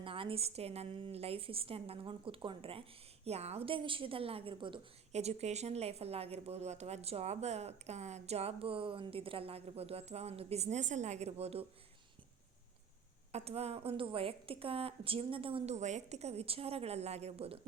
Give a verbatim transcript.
ನಾನಿಷ್ಟೇ, ನನ್ನ ಲೈಫ್ ಇಷ್ಟೇ ಅಂತ ಅಂದ್ಕೊಂಡು ಕೂತ್ಕೊಂಡ್ರೆ ಯಾವುದೇ ವಿಷಯದಲ್ಲಾಗಿರ್ಬೋದು, ಎಜುಕೇಷನ್ ಲೈಫಲ್ಲಾಗಿರ್ಬೋದು ಅಥವಾ ಜಾಬ್ ಜಾಬ್ ಒಂದು ಇದರಲ್ಲಾಗಿರ್ಬೋದು ಅಥವಾ ಒಂದು ಬಿಸ್ನೆಸ್ಸಲ್ಲಾಗಿರ್ಬೋದು ಅಥವಾ ಒಂದು ವೈಯಕ್ತಿಕ ಜೀವನದ ಒಂದು ವೈಯಕ್ತಿಕ ವಿಚಾರಗಳಲ್ಲಾಗಿರ್ಬೋದು,